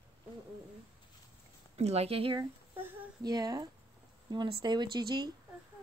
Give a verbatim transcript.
Mm-mm. You like it here? Uh-huh. Yeah? You want to stay with Gigi? Uh-huh.